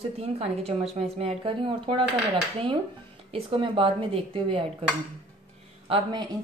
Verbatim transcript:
से तीन खाने के चम्मच मैं इसमें ऐड कर रही हूँ और थोड़ा सा मैं रख रही हूँ, इसको मैं बाद में देखते हुए ऐड करूँगी। अब मैं इन